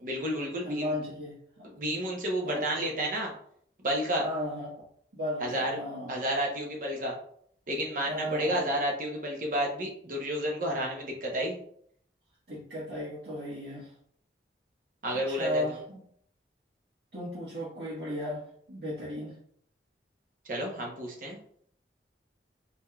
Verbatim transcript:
बिल्कुल बिल्कुल, भीम। हनुमान जी की। भीम उनसे वो हाँ वरदान लेता है ना, बल का। हाँ हाँ, बल का हजार हाँ। हजार हाथियों के बल का। लेकिन मानना पड़ेगा, हाँ हजार हाथियों के बल के बाद भी दुर्योधन को हराने में दिक्कत आई। दिक्कत आई, वो तो है ही है। अगर बोला अच्छा, जाए तो। तुम पूछो कोई बढ़िया, बेहतरीन। चलो हम पूछते हैं।